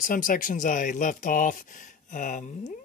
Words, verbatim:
some sections I left off. Um,